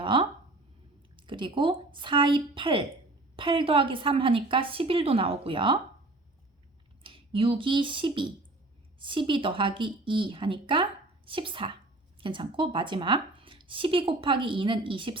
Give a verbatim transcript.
그리고 사, 이, 팔, 팔 더하기 삼 하니까 십일도 나오고요. 육, 이, 십이, 십이 더하기 이 하니까 십사. 괜찮고 마지막 십이 곱하기 이는 이십사.